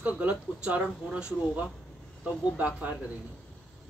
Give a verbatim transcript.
का गलत उच्चारण होना शुरू होगा तब वो बैकफायर करेगी।